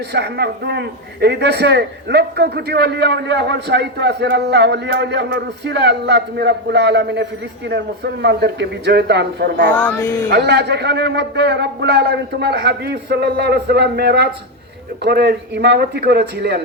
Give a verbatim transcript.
শাহ মখদুম এই দেশে লক্ষ কোটি ওলিয়া উলিয়া হল সাহিত্য আছেন আল্লাহ ওলিয়া উলিয়া হল রুসিলা আল্লাহ তুমি রব্বুল আলামিনে ফিলিস্তিনের মুসলমানদেরকে বিজয় দান ফরমাও আমিন আল্লাহ যেখানের মধ্যে রব্বুল আলামিন তোমার হাবিব সাল্লাল্লাহু আলাইহি ওয়াসাল্লাম মেরাজ করে ইমামতি করেছিলেন